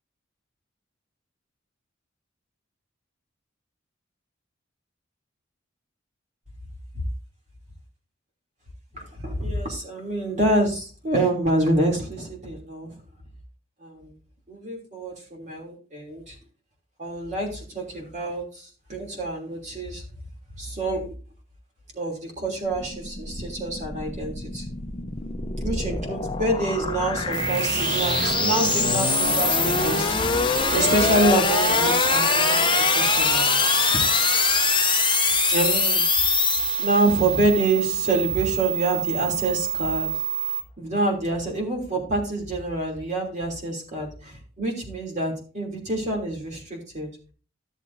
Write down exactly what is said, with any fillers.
Yes, I mean that's um has been explicit enough. Um, moving forward from my own end, I would like to talk about bring to our notice some of the cultural shifts in status and identity, which includes birthday is now sometimes signal now signal social status, especially among youth and professionals. I mean, now for birthday celebration, you have the access card. If you don't have the access, even for parties generally, you have the access card, which means that invitation is restricted.